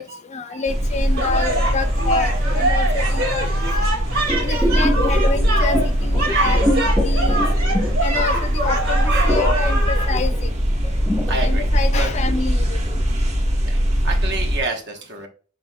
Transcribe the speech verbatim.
uh, let's say in the drug hack and also in the reflect adventure seeking routines and also the often shape the emphasizing I agree. emphasizing family unity. Actually, yes, that's correct.